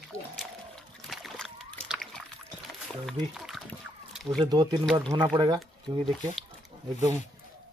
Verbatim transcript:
तो अभी उसे दो तीन बार धोना पड़ेगा, क्योंकि देखिए एकदम